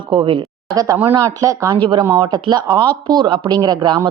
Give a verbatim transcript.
கோவில். தமிழ்நாட்டில் காஞ்சிபுரம் மாவட்டத்தில் ஆப்பூர் அப்படிங்கிற கிராமத்தில்